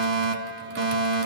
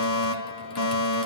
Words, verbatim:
(no speech)